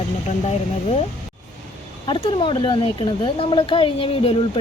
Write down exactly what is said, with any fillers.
പറഞ്ഞിട്ടുണ്ടായിരുന്നത്. അടുത്തൊരു മോഡൽ വന്നേക്കുന്നത് നമ്മൾ കഴിഞ്ഞ വീഡിയോയിൽ ഉൾപ്പെടുത്തി